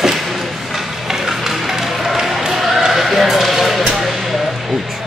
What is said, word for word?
Ouch.